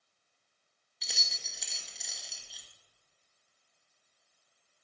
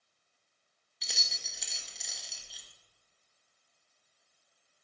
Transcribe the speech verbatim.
(no speech)